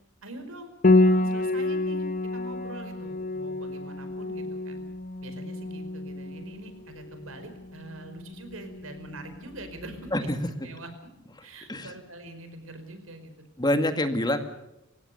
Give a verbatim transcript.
"Ayo dong, eee, selesain nih, kita ngobrol," gitu, mau bagaimanapun gitu kan. Biasanya sih gitu gitu. Ini ini agak kebalik, eee, lucu juga dan menarik juga gitu loh, istimewa. Baru kali ini denger juga gitu. Banyak yang bilang